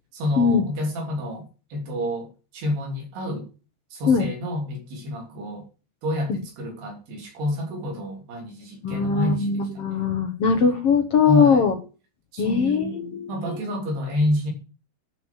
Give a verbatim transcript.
そのおうん。客様の、えっと、注文に合う蘇はい。生のメッキ被膜をどうやって作るかっていう試行錯誤の毎日、実験の毎日でしたね。ああ、なるほはい。ど。えそういう、え、まあ、化学のエンジニア